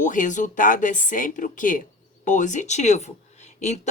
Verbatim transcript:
o resultado é sempre o quê? Positivo. Então,